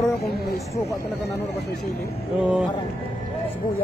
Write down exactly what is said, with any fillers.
Kung may suka talaga nanuro ka sa isili, parang sibuya.